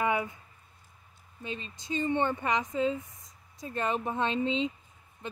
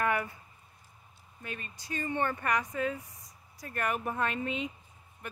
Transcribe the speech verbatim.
have maybe two more passes to go behind me.